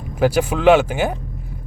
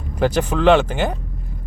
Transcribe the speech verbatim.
கிளச்சை ஃபுல்லாக அழுத்துங்க.